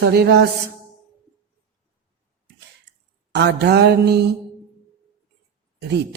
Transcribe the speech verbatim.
સરેરાશ આધારની રીત